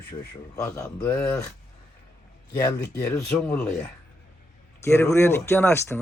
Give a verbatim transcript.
Şu şu kazandık. Geldik geri Sungurlu'ya. Geri buraya bu. Dükkan açtın.